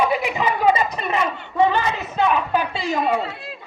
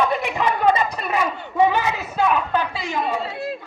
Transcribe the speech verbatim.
Tapi kita harus ada cenderung, umar isna seperti yang